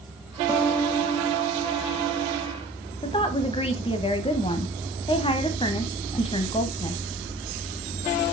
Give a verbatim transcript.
The thought was agreed to be a very good one. They hired a furnace and turned goldsmith.